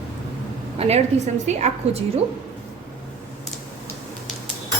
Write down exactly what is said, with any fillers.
અને અડધી ચમચી આખું જીરું.